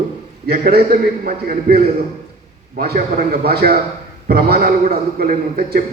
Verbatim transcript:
ఎక్కడైతే మీకు మంచిగా అనిపించలేదో భాషాపరంగా భాషా ప్రమాణాలు కూడా అందుకోలేని ఉంటే చెప్పి